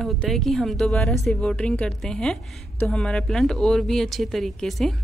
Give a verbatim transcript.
होता है कि हम दोबारा से वाटरिंग करते हैं तो हमारा प्लांट और भी अच्छे तरीके से